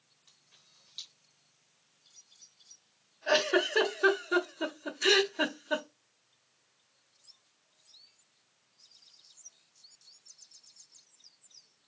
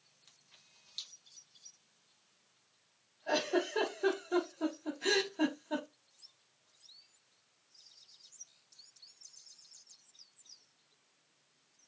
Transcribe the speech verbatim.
(no speech)